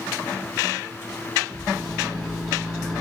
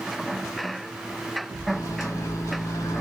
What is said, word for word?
(no speech)